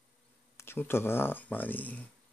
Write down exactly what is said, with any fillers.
흉터가 많이